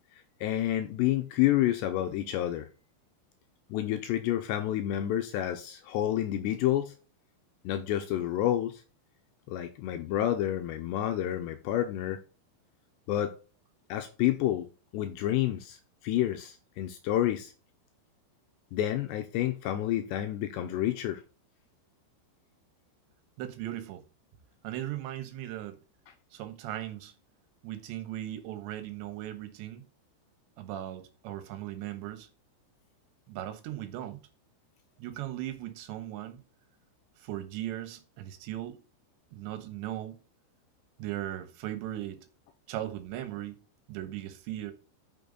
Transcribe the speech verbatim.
and being curious about each other. When you treat your family members as whole individuals, not just as roles, like my brother, my mother, my partner, but as people with dreams, fears, and stories, then I think family time becomes richer. That's beautiful. And it reminds me that sometimes we think we already know everything about our family members, but often we don't. You can live with someone for years and still not know their favorite childhood memory, their biggest fear,